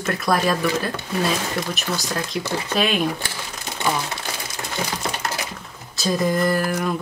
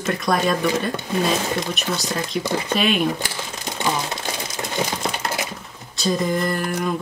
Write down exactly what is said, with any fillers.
super clareadora, né? Eu vou te mostrar aqui o que eu tenho. Ó. Tcharam!